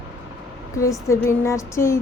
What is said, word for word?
கிறிஸ்துவின் நற்செய்தி